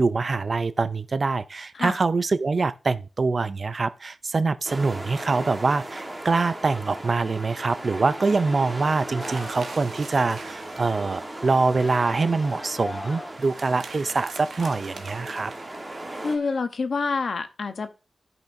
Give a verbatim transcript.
อยู่มหาลัยตอนนี้ก็ได้ คถ้า่ะ เขารู้สึกว่าอยากแต่งตัว อย่างเงี้ยครับ สนับสนุนให้เขาแบบว่ากล้าแต่งออกมาเลยไหมครับ? หรือว่าก็ยังมองว่าจริง ๆ เขาควรที่จะ เอ่อ รอเวลาให้มันเหมาะสม ดูกาลเทศะสักหน่อย อย่างเงี้ยครับ? คือเราคิดว่าอาจจะ